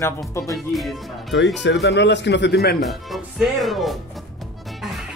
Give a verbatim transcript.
από αυτό το γύρισμα. Το ήξερε, ήταν όλα σκηνοθετημένα. Το ξέρω.